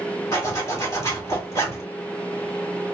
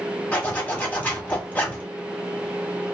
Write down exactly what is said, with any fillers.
(no speech)